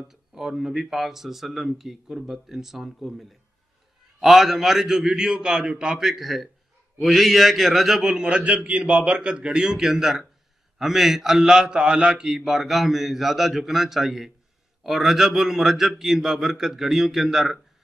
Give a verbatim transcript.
और नबी पाक सल्लल्लाहु अलैहि वसल्लम की कुर्बत इंसान को मिले। आज हमारी जो वीडियो का जो टॉपिक है वो यही है कि रजब और मुरज्जब की इन बाबरकत घड़ियों के अंदर हमें अल्लाह ताला की बारगाह में ज़्यादा झुकना चाहिए और रजब और मुरज्जब की इन बाबरकत घड़ियों के अंदर